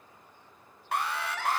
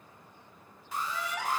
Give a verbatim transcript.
(no speech)